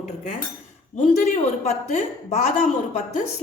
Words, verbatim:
போட்டிருக்கேன். முந்திரி ஒரு பத்து, பாதாம் ஒரு பத்து,